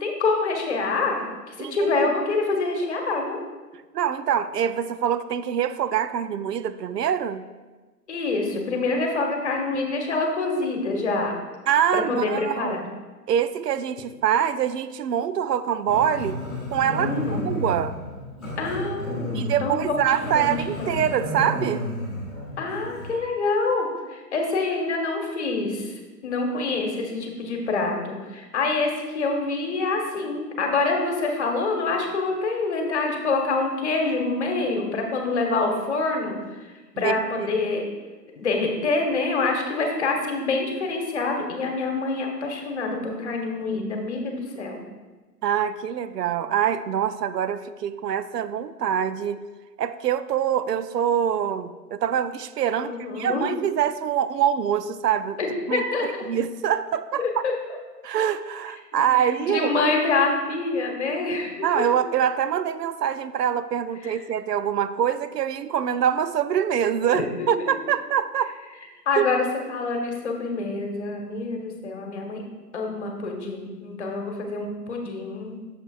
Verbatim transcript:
Tem como rechear? Que se tiver, eu vou querer fazer recheado. Não, então, é, você falou que tem que refogar a carne moída primeiro? Isso, primeiro refoga a carne moída e deixa ela cozida já, Ah, para poder não. preparar. Esse que a gente faz, a gente monta o rocambole com ela Hum. crua Ah, e então um depois pouco assa ela diferente. inteira, sabe? Ah, que legal! Esse aí ainda não fiz. Não conheço esse tipo de prato. Aí esse que eu vi é assim. Agora você falando, eu acho que eu vou até inventar de colocar um queijo no meio para quando levar ao forno, para poder derreter, né? Eu acho que vai ficar assim bem diferenciado. E a minha mãe é apaixonada por carne moída, amiga do céu. Ah, que legal. Ai, nossa, agora eu fiquei com essa vontade. É porque eu tô, eu sou, eu tava esperando que minha mãe Uhum. fizesse um, um almoço, sabe? Eu tô com meio preguiça. Aí, De mãe para filha, né? não, eu, eu até mandei mensagem para ela, perguntei se ia ter alguma coisa que eu ia encomendar uma sobremesa. Agora você falando em sobremesa, amiga do céu, a minha mãe ama pudim. Então eu vou fazer um pudim